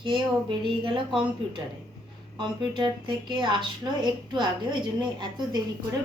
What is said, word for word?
খেয়ে ও বেরিয়ে গেল কম্পিউটারে। কম্পিউটার থেকে আসলো একটু আগে, ওই জন্য এত দেরি করে